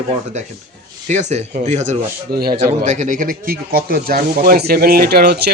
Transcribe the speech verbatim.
বড়টা দেখেন, ঠিক আছে, দুই হাজার ওয়াট এবং দেখেন এখানে কি কত জার, দুই পয়েন্ট সাত লিটার হচ্ছে